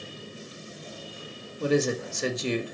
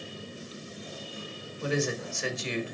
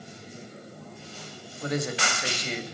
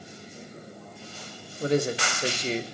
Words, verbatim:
What is it? Said Jude.